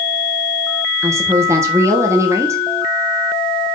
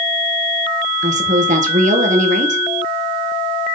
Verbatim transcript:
I suppose that's real at any rate.